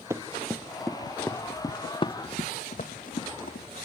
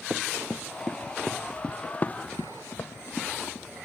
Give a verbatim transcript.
(no speech)